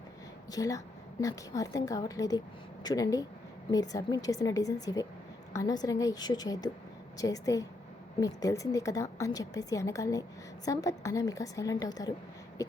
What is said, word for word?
ఎలా? నాకేం అర్థం కావట్లేదు. చూడండి, మీరు సబ్మిట్ చేసిన డిజైన్స్ ఇవే, అనవసరంగా ఇష్యూ చేయొద్దు, చేస్తే మీకు తెలిసిందే కదా అని చెప్పేసి అనగానే సంపత్ అనామిక సైలెంట్ అవుతారు. ఇక